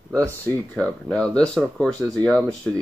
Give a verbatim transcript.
the seat cover. Now this one, of course, is the homage to the